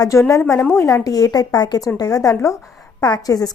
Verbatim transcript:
ఆ జొన్నలు మనము ఇలాంటి ఏ టైప్ ప్యాకెట్స్ ఉంటాయి కదా దాంట్లో ప్యాక్ చేసేసుకోవాలి.